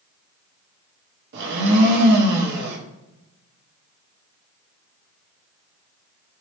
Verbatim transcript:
(no speech)